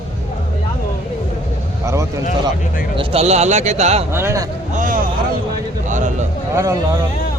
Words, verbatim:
ಅರವತ್ತೆಂಟು ಸಾವಿರ ಎಷ್ಟು ಅಲ್ಲ ಅಲ್ಲಕೈತಾ ಆರಲ್ಲ ಆರಲ್ಲ ಆರಲ್ಲ